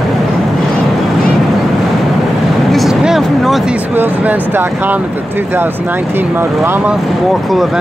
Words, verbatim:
This is Pam from Northeast Wheels Events dot com at the two thousand nineteen Motorama. For more cool events.